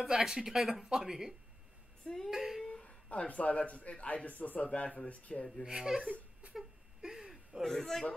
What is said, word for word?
That's actually kind of funny. See? I'm sorry, that's just, it, I just feel so bad for this kid, you know? This is like,